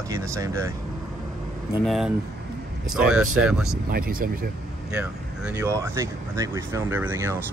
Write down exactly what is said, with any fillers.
in the same day. And then established, oh, yeah, established. nineteen seventy-two. Yeah, and then you all. I think I think we filmed everything else.